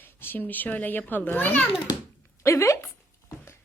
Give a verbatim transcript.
Şimdi şöyle yapalım. Evet.